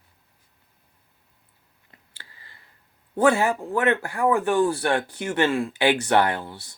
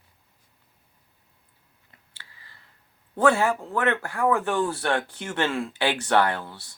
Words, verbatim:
What happened? What? Are, how are those uh, Cuban exiles